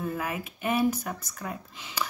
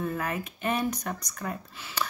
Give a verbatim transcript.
like and subscribe.